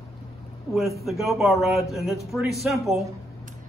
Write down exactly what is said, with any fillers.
with the Go Bar rods, and it's pretty simple.